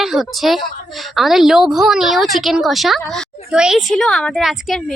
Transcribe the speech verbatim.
হচ্ছে আমাদের লোভনীয় চিকেন কষা। তো এই ছিল আমাদের আজকের